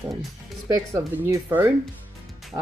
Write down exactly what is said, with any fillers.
Some specs of the new phone.